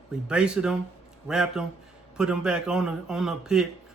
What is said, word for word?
We basted them, wrapped them, put them back on the on the pit